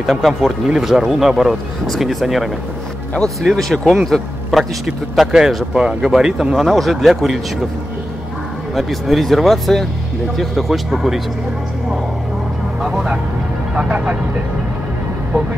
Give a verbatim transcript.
И там комфортнее, или в жару, наоборот, с кондиционерами. А вот следующая комната практически такая же по габаритам, но она уже для курильщиков. Написано резервация для тех, кто хочет покурить.